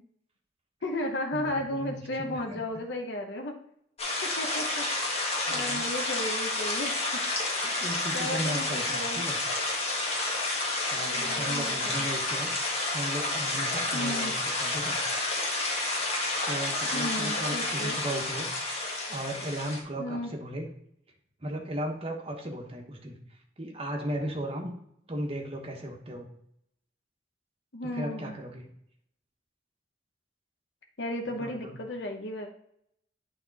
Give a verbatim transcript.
तुम हिस्ट्री में पहुंच जाओगे, सही कह रहे हो। हाँ, ये सही है, ये सही है। एक इसी पे चलो मैं तुम करता हूँ, पूछो। ठीक है। और जैसे हम लोग घूमेंगे इसके बाद, हम लोग हमेशा अलग हम्म। अलग करते हैं, ठीक है। तो सपोज करो हम्म, कि आप ठीक सुबह ठीक। सुबह उठे और अलार्म क्लॉक हम्म। आपसे बोले, मतलब अलार्म क्लॉक आपसे बोलता है उस दिन कि आज मैं अभी सो रहा हूँ, तुम देख लो कैसे उठते हो, तो फिर आप क्या हम्म। करोगे? यार, ये तो बड़ी बताओ बताओ। दिक्कत हो जाएगी।